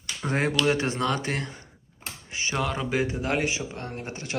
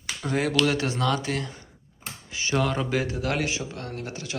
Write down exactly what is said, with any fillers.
ви будете знати, що робити далі, щоб не витрачати